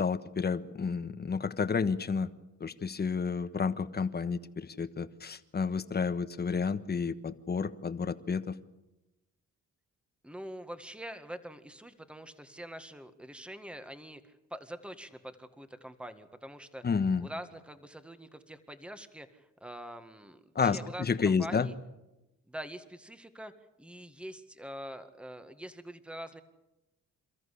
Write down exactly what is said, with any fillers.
стало теперь, а, м, ну, как-то ограничено. Потому что если в рамках компании теперь всё это, а, выстраиваются варианты и подбор подбор ответов. Ну, вообще, в этом и суть, потому что все наши решения, они па заточены под какую-то компанию. Потому что у Мгм. разных как бы сотрудников техподдержки, ам, А, точнее, у разных специфика есть, да? компаний, да, есть специфика и есть, а, э, если говорить про разные